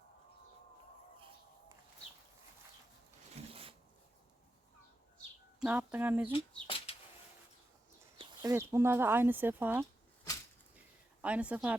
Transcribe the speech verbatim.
Ne yaptın anneciğim? Evet, bunlar da aynı sefa. Aynı sefa